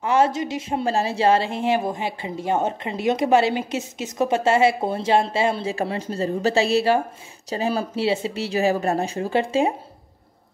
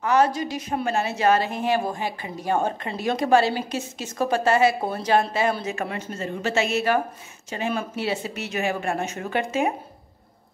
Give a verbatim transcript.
आज जो डिश हम बनाने जा रहे हैं वो है खंडियाँ। और खंडियों के बारे में किस किस को पता है, कौन जानता है, मुझे कमेंट्स में ज़रूर बताइएगा। चलें हम अपनी रेसिपी जो है वो बनाना शुरू करते हैं।